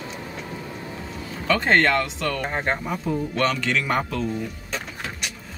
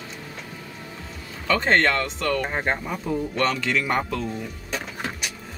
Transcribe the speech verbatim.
Okay, y'all, so I got my food. Well, I'm getting my food.